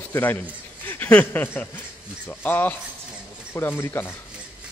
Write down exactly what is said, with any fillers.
振ってないのに実はああこれは無理かな。